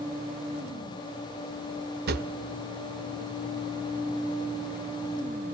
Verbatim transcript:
(no speech)